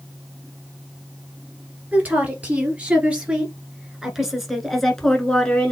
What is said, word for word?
Who taught it to you, sugar sweet? I persisted as I poured water in